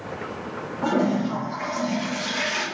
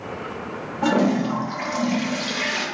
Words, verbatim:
(no speech)